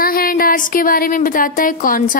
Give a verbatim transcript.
hand arts के बारे में बताता है कौन सा